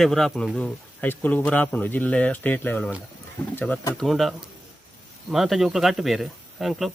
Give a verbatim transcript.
ಬರಾಪುಣದು ಹೈಸ್ಕೂಲ್ಗೆ ಬರಾಪುಣು ಜಿಲ್ಲೆ state level ಬಂದ ಚಬತ್ತ ತೂಂಡ ಮಾತ ಜೋಕ್ಲ ಕಟ್ಟು ಬೇರೆ ಅಂಕ್ಲು